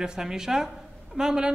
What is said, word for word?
گرفت همیشه معمولا